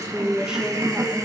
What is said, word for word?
So you're sharing about